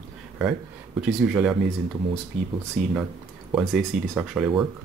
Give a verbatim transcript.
right? Which is usually amazing to most people, seeing that once they see this actually work,